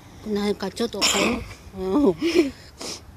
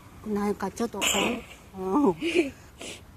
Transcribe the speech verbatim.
なんかちょっとこう、うん